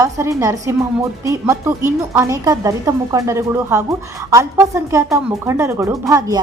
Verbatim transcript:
ದಾಸರಿ ನರಸಿಂಹಮೂರ್ತಿ ಮತ್ತು ಇನ್ನು ಅನೇಕ ದಲಿತ ಮುಖಂಡರುಗಳು ಹಾಗೂ ಅಲ್ಪಸಂಖ್ಯಾತ ಮುಖಂಡರುಗಳು ಭಾಗಿಯಾಗಿದ್ದರು.